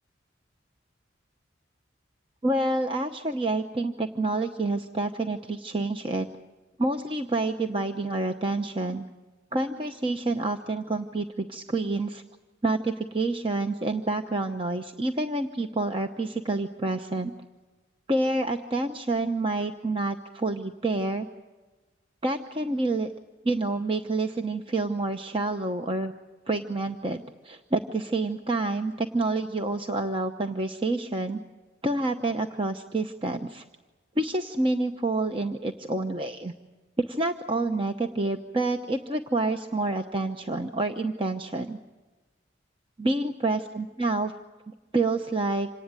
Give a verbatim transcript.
Well, actually, I think technology has definitely changed it, mostly by dividing our attention. Conversation often compete with screens, notifications, and background noise, even when people are physically present. Their attention might not fully there. That can be, li- you know, make listening feel more shallow or fragmented. At the same time, technology also allow conversation to happen across distance, which is meaningful in its own way. It's not all negative, but it requires more attention or intention. Being present now feels like